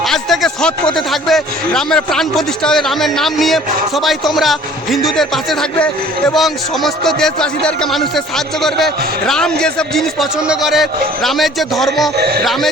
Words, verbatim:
আজ থেকে সৎ পথে থাকবে, রামের প্রাণ প্রতিষ্ঠা হবে, রামের নাম নিয়ে সবাই তোমরা হিন্দুদের পাশে থাকবে এবং সমস্ত দেশবাসীদেরকে মানুষের সাহায্য করবে। রাম যেসব জিনিস পছন্দ করে, রামের যে ধর্ম, রামের